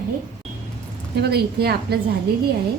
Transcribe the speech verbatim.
आहे. हे बघा इथे आपलं झालेली आहे.